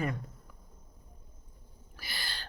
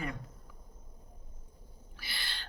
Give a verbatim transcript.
(no speech)